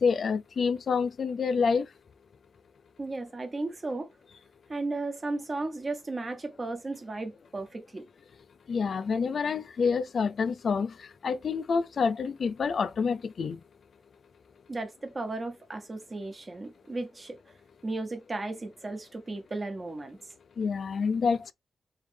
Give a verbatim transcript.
say, uh, theme songs in their life? Yes, I think so. And uh, some songs just match a person's vibe perfectly. Yeah, whenever I hear certain songs, I think of certain people automatically. That's the power of association, which music ties itself to people and moments. Yeah, and that's